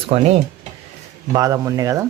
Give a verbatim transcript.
తీసుకొని బాదం ఉన్నాయి కదా